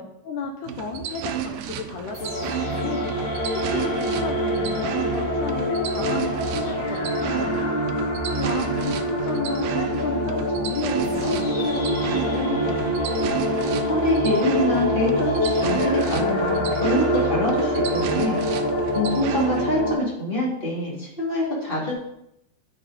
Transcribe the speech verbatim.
나 표정, 해당 방식이 달라졌어. 선생님이 예술이나 데이터 수준에 따라 교육도 달라질 수 있거든요. 공통점과 차이점을 정의할 때 실무에서 자주